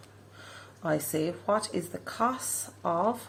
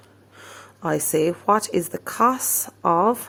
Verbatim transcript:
I say, what is the cost of